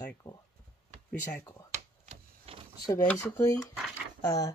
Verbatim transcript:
Recycle. Recycle. So basically, uh,